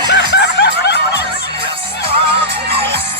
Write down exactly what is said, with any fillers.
(no speech)